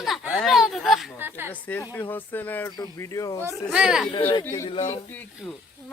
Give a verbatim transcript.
Selfie হচ্ছে না, একটু ভিডিও হচ্ছে, দিলাম।